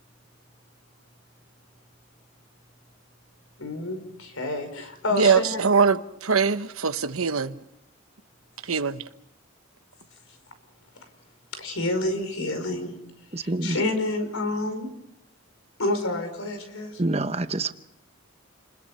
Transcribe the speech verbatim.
Okay. Oh, yeah, I want to pray for some healing. Healing. Healing, healing. Mm-hmm. Shannon, um, I'm sorry, go ahead, Jess. No, I just